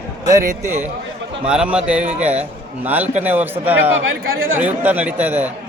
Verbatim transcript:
ಅದೇ ರೀತಿ ಮಾರಮ್ಮ ದೇವಿಗೆ ನಾಲ್ಕನೇ ವರ್ಷದ ಪ್ರಯುಕ್ತ ನಡೀತಾ ಇದೆ.